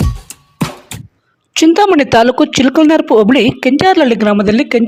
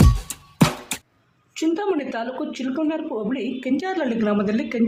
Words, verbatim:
ಚಿಂತಾಮಣಿ ತಾಲೂಕು ಚಿಲಕಲನರಪು ಹೋಬಳಿ ಕೆಂಚಾರಹಳ್ಳಿ ಗ್ರಾಮದಲ್ಲಿ